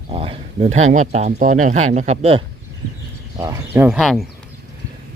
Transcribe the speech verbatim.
เดินทางมาตามต่อแนวทางนะครับเด้อแนวทาง